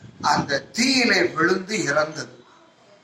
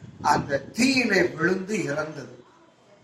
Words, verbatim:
அந்த தீயிலே விழுந்து இறந்தது.